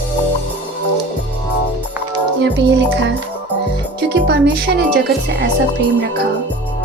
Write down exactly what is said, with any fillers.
यहाँ पे ये लिखा है, क्योंकि परमेश्वर ने जगत से ऐसा प्रेम रखा